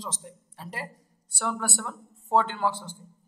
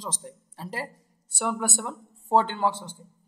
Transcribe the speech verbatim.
వస్తాయి. అంటే seven plus seven fourteen marks వస్తాయి.